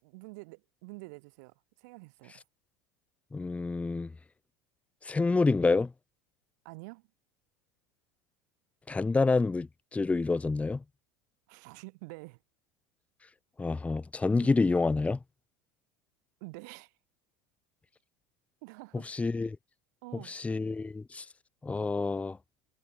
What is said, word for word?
문제 내 문제 내주세요. 생각했어요. 음, 생물인가요? 아니요? 단단한 물질로 이루어졌나요? 네. 아하, 전기를 이용하나요? 네. 혹시 어. 혹시 어